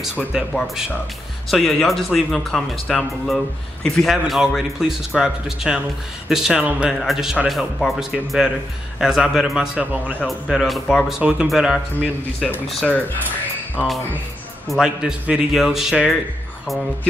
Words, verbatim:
with that barbershop. So yeah, y'all just leave them comments down below. If you haven't already, please subscribe to this channel. This channel, man, I just try to help barbers get better. As I better myself, I want to help better other barbers so we can better our communities that we serve. Um, like this video, share it. I want to